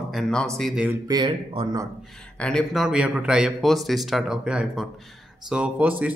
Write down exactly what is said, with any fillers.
and now see they will pair or not. And if not, we have to try a forced start of your iPhone. So forced